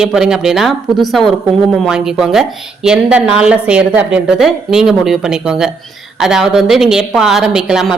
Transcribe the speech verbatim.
போறீங்க அப்படின்னா புதுசா ஒரு குங்குமம் வாங்கிக்கோங்க. எந்த நாள்ல செய்யறது அப்படின்றது நீங்க முடிவு பண்ணிக்கோங்க. அதாவது வந்து நீங்க எப்போ ஆரம்பிக்கலாம்